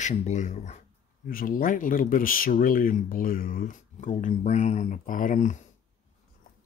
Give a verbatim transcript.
blue. Use a light little bit of cerulean blue, golden brown on the bottom.